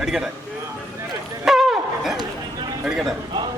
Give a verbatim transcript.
അടിക്കട്ടെ അടിക്കട്ടെ